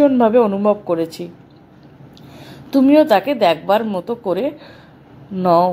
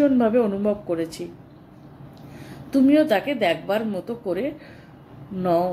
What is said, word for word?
ভীষণভাবে অনুভব করেছি। তুমিও তাকে দেখবার মতো করে নাও।